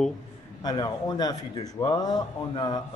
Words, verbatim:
Alors, on a un fil de joie, on a